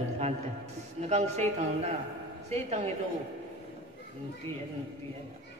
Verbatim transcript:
Nagang seitang na, seitang itu, pian pian.